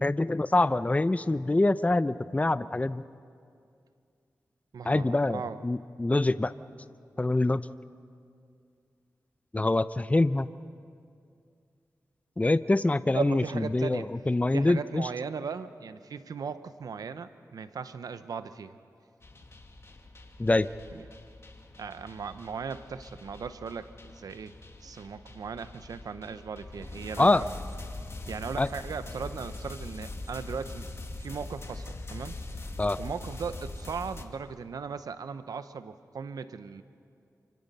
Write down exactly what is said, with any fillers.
الحاجات دي تبقى صعبه لو هي مش مديه، سهل تقنعها بالحاجات دي. ما عادي هو بقى، اه لوجيك بقى، قانون اللوجيك. لو هو تفهمها، لو هي بتسمع لا، كلام ما في مش حاجات مديه تانية. اوبن في حاجات مايندد قشطه. معينة بقى، يعني في في مواقف معينة ما ينفعش نناقش بعض فيها. زي آه، مع- معينة بتحصل، ما اقدرش اقول لك زي ايه، بس مواقف معينة احنا مش هينفع نناقش بعض فيها، هي ده. اه يعني اقول لك اه حاجة، افترضنا افترض ان انا دلوقتي في موقف حصل، تمام، اه والموقف ده اتصاعد لدرجة ان انا مثلا انا متعصب وفي قمة ال...